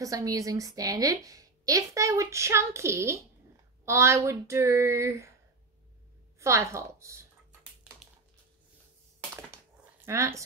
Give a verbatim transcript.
because I'm using standard. If they were chunky, I would do five holes. Alright, so